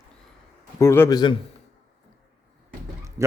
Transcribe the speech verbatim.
Burada bizim